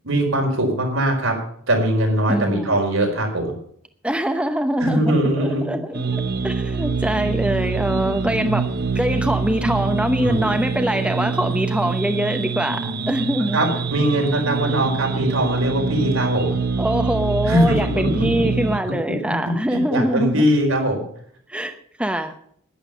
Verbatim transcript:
มีความสุขมาก ๆ ครับ แต่มีเงินน้ออย ืแต่มีทองม เยอะครับผม อืใช่ม เลย เออ ก็ยังแบบ ก็ยังขอมีทองเนาะ มีเงินน้อยไม่เป็นไร แต่ว่าขอมีทองเยอะ ๆ ดีกว่า ครับ มีเงินก็นับว่าน้องครับ มีทองก็เรียกว่าพี่ครับผม โอ้โฮ อยากเป็นพี่ขึ้นมาเลยค่ะ อยากเป็นพี่ครับผม ค่ะ